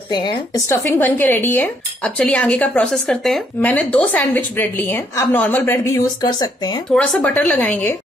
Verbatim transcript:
हैं। स्टफिंग बन के रेडी है। अब चलिए आगे का प्रोसेस करते हैं। मैंने दो सैंडविच ब्रेड लिए हैं, आप नॉर्मल ब्रेड भी यूज कर सकते हैं। थोड़ा सा बटर लगाएंगे